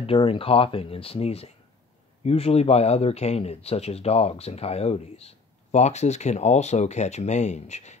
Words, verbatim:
during coughing and sneezing, usually by other canids such as dogs and coyotes. Foxes can also catch mange